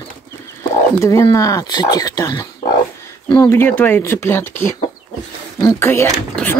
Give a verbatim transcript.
Двенадцать их там. Ну, где твои цыплятки? Ну-ка я посмотрю.